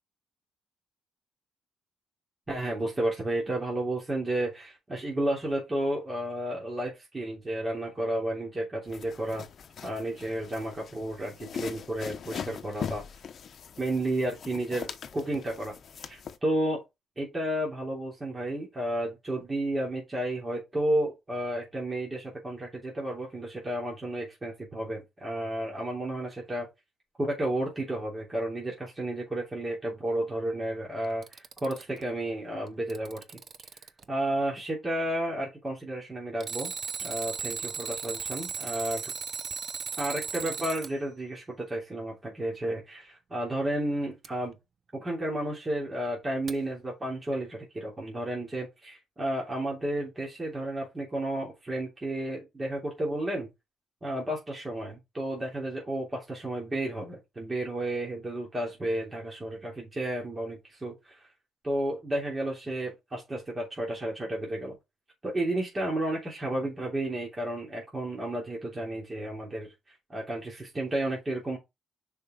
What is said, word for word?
হ্যাঁ, হ্যাঁ, বুঝতে পারছি ভাই। এটা ভালো বলছেন যে আস এগুলো আসলে তো আ লাইফ স্কিল যে রান্না করা বা নিজের কাজ নিজে করা, আ নিজের জামাকাপড় আরকি ক্লিন করে পরিষ্কার করা বা মেইনলি আরকি নিজের কুকিংটা করা। তো এটা ভালো বলছেন ভাই। আ যদি আমি চাই হয়তো আ একটা মেইডের সাথে কন্ট্রাক্ট এ যেতে পারবো। কিন্তু সেটা আমার জন্য এক্সপেনসিভ হবে। আর আমার মনে হয় না সেটা খুব একটা worth it ও হবে। কারণ নিজের কাজটা নিজে করে ফেললে একটা বড় ধরনের আ খরচ থেকে আমি আ বেঁচে যাবো আরকি। আ সেটা আরকি কনসিডারেশন আমি রাখবো। আ thank you for the suggestion. আর আরেকটা ব্যাপার যেটা জিজ্ঞেস করতে চাইছিলাম আপনাকে যে, আ ধরেন আ ওখানকার মানুষের আ টাইমলিনেস বা পাংচুয়ালিটি টা কিরকম? ধরেন যে আ আমাদের দেশে ধরেন আপনি কোন ফ্রেন্ডকে দেখা করতে বললেন আ পাঁচ টার সময়। তো দেখা যায় যে ও পাঁচ টার সময় বের হবে। তো বের হয়ে হেলতে-দুলতে আসবে। ঢাকা শহরে ট্রাফিক জ্যাম বা অনেক কিছু। তো দেখা গেল সে আসতে, আসতে তার ছয়টা সাড়ে ছয়টা বেজে গেল। তো এই জিনিসটা আমরা অনেকটা স্বাভাবিকভাবেই নেই। কারণ এখন আমরা যেহেতু জানি যে আমাদের আ কান্ট্রি সিস্টেমটাই অনেকটা এরকম।